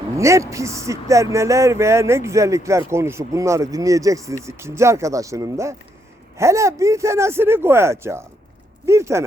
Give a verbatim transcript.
ne pislikler neler veya ne güzellikler konuşup bunları dinleyeceksiniz ikinci arkadaşının da. Hele bir tanesini koyacağım. Bir tane.